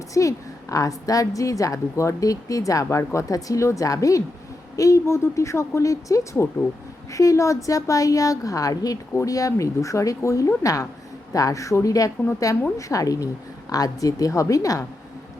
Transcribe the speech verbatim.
বলছেন আস্তার যে জাদুঘর দেখতে যাবার কথা ছিল, যাবেন? এই বধূটি সকলের চেয়ে ছোট। সে লজ্জা পাইয়া ঘাড় হেঁট করিয়া মৃদুস্বরে কহিল, না, তার শরীর এখনো তেমন সারেনি, আজ যেতে হবে না।